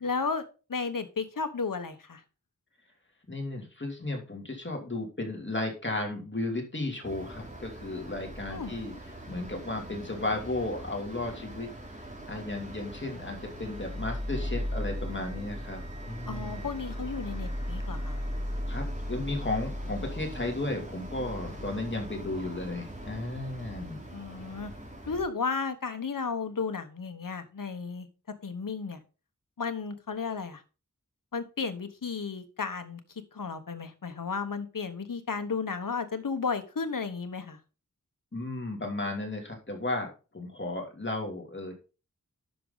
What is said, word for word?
แล้วใน Netflix ชอบดูอะไรคะ? ใน Netflix เนี่ย ผมจะชอบดูเป็นรายการ เรียลลิตีโชว์ ครับ ก็คือรายการทอืม ี่เหมือนกับว่าเป็น survival เอารอดชีวิต อ่า อย่าง อย่างเช่น อาจจะเป็นแบบ MasterChef อะไรประมาณนี้อะครับ อือ๋อ ม พวกนี้เขาอยู่ใน Netflix เหรอคะ? ครับ ยังมีของ ของประเทศไทยด้วย ผมก็ตอนนั้นยังไปดูอยู่เลย อา อ๋อ รู้สึกว่าการที่เราดูหนัง อย่างเงี้ย ในสตรีมมิงเนี่ย มัน เขาเรียกอะไรอะ มันเปลี่ยนวิธีการคิดของเราไปไหม? หมายความว่ามันเปลี่ยนวิธีการดูหนัง เราอาจจะดูบ่อยขึ้น อะไรอย่างงี้ไหมคะ? อืม ประมาณนั้นเลยครับ แต่ว่าผมขอเล่า เอ่อ